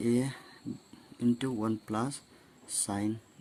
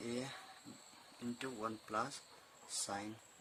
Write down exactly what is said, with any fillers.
a into one plus sine